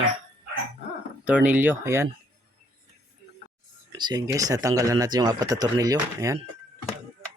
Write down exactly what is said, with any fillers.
tornilyo. Ayan. So yan guys, natanggalan natin yung apat na tornilyo. Ayan.